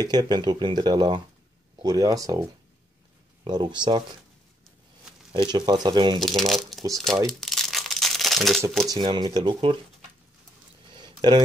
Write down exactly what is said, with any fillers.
pentru prinderea la curea sau la rucsac. Aici în față avem un buzunar cu scai unde se pot ține anumite lucruri.